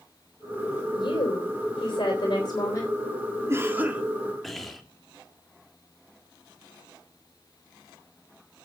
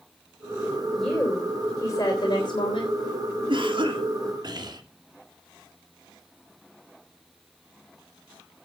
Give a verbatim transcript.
You, he said the next moment.